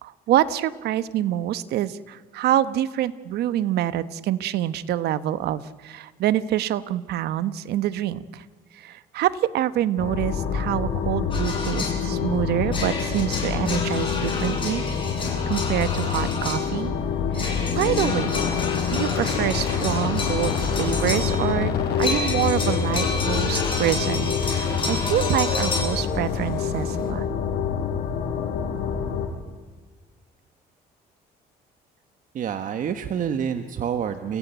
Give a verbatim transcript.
What surprised me most is how different brewing methods can change the level of beneficial compounds in the drink. Have you ever noticed how a cold brew tastes smoother but seems to energize differently compared to hot coffee? By the way, do you prefer strong, bold flavors or are you more of a light roast person? I feel like our roast preference says a lot. Yeah, I usually lean toward